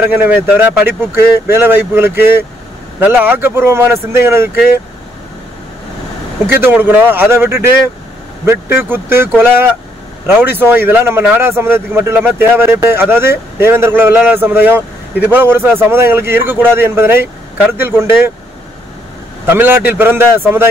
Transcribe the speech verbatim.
இறங்கணுமே தவிர படிப்புக்கு வேலை வாய்ப்புகளுக்கு நல்ல ஆக்கப்பூர்வமான சிந்தனைகளுக்கு முக்கியத்துவம் கொடுக்கணும். அதை விட்டுட்டு வெட்டு குத்து கொலை ரவுடிசம் இதெல்லாம் நம்ம நாடா சமுதாயத்துக்கு மட்டும் இல்லாமல் தேவை அதாவது தேவேந்திர குல வெள்ளாளர் சமுதாயம் இது போல ஒரு சில சமுதாயங்களுக்கு இருக்கக்கூடாது என்பதனை கருத்தில் கொண்டு தமிழ்நாட்டில் பிறந்த சமுதாயம்